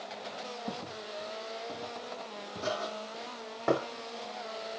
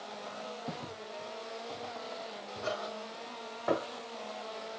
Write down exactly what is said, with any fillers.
(no speech)